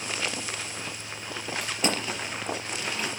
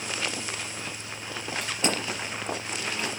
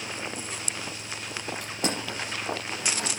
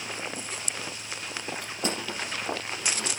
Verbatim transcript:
(no speech)